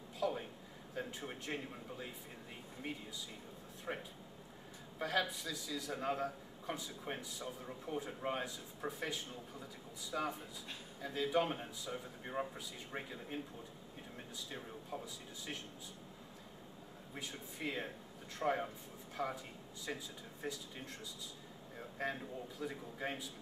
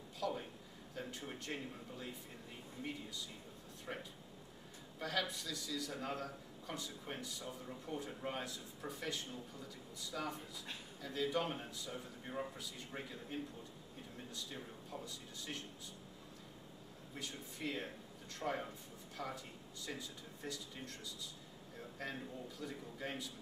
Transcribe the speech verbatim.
appalling than to a genuine belief in the immediacy of the threat. Perhaps this is another consequence of the reported rise of professional political staffers and their dominance over the bureaucracy's regular input into ministerial policy decisions. We should fear the triumph of party-sensitive vested interests uh, and or political gamesmanship